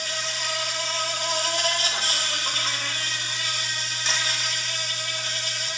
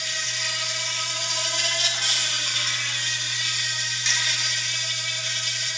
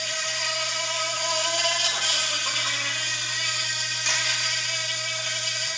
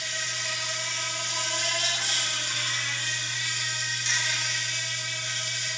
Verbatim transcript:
(no speech)